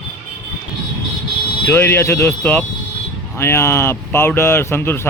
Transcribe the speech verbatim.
જોઈ રહ્યા છો દોસ્તો આપ અહીંયા પાવડર સંતૂર